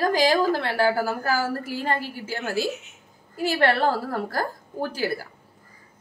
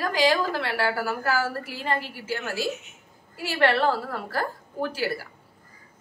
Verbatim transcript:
വേഗമൊന്നും വേണ്ട കേട്ടോ, നമുക്ക് അതൊന്ന് ക്ലീൻ ആക്കി കിട്ടിയാൽ മതി. ഇനി ഈ വെള്ളം ഒന്ന് നമുക്ക് ഊറ്റിയെടുക്കാം.